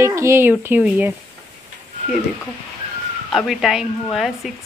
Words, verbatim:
एक ये उठी हुई है, ये देखो अभी टाइम हुआ है सिक्स